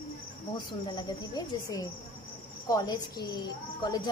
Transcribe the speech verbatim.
बहुत सुंदर लगत है, जैसे कॉलेज की कॉलेज